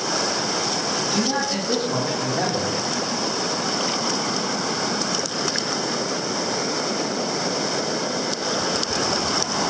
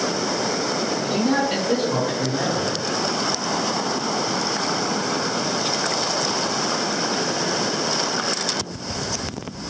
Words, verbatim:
Do not at this moment remember.